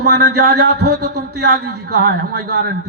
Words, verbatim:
माना जा जा थो तो तुम त्यागी जी कहा है हमारी गारंटी।